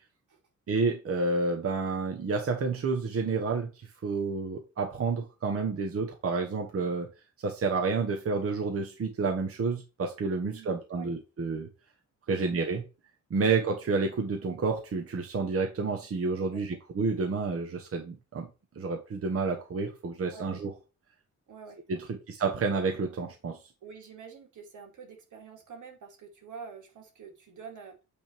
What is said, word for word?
Et heu, ben, il y a certaines choses générales qu'il faut apprendre quand même des autres. Par exemple, heu, ça sert à rien de faire deux jours de suite la même chose parce que le muscle a besoin de se régénérer. Mais quand tu es à l'écoute de ton corps, tu tu le sens directement. Si aujourd'hui j'ai couru, demain, heu, je serais un j'aurais plus de mal à courir, faut que je laisse Ouais. un jour. Ouais, ouais. C'est des trucs qui s'apprennent avec le temps, je pense. Oui, j'imagine que c'est un peu d'expérience quand même parce que tu vois, heu, je pense que tu donnes, heu